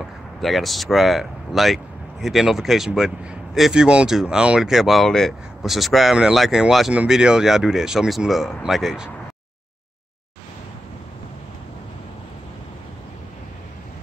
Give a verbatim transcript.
Y'all gotta subscribe, like, hit that notification button if you want to. I don't really care about all that. But subscribing and liking and watching them videos, y'all do that. Show me some love. Mike H.